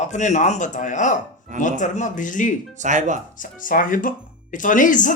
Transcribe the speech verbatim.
आपने नाम बताया, मोहतरमा बिजली साहिबा। साहिबा, इतनी इज्जत